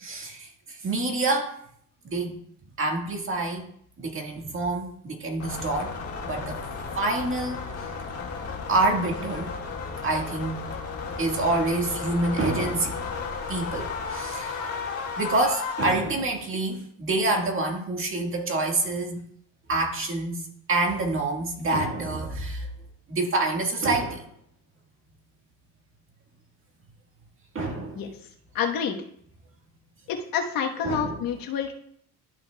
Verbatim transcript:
Media, they amplify, they can inform, they can distort, but the final arbiter, I think, is always human agency, people. Because ultimately, they are the one who shape the choices, actions, and the norms that uh, define a society. Yes, agreed. It's a cycle of mutual